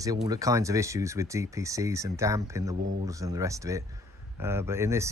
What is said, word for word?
All the kinds of issues with D P Cs and damp in the walls and the rest of it. Uh, but in this